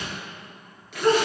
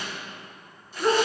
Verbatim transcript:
(no speech)